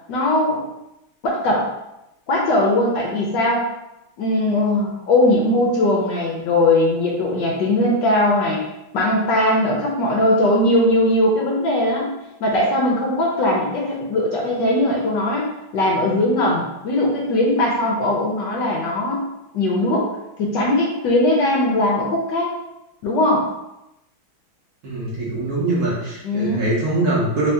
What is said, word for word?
nó bất cập, quá trời luôn. Tại vì sao? Ừm, ô nhiễm môi trường này, rồi nhiệt độ nhà kính lên cao này, băng tan ở khắp mọi nơi, trời ơi, nhiều nhiều nhiều cái vấn đề đó. Mà tại sao mình không có làm những cái lựa chọn thay thế như vậy tôi nói, làm ở dưới ngầm. Ví dụ cái tuyến Ba Son của ông cũng nói là nó nhiều nước, thì tránh cái tuyến đấy ra, mình làm ở khúc khác, đúng không? Ừm, thì cũng đúng nhưng mà, Ừ. ờ, hệ thống ngầm có đôi